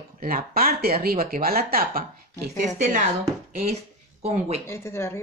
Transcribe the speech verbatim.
La parte de arriba que va a la tapa, que es este lado, es con hueco. Este es de arriba.